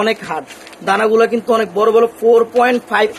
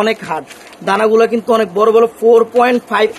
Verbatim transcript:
অনেক হার্ড, দানাগুলো কিন্তু অনেক বড় বড়, ফোর পয়েন্ট ফাইভ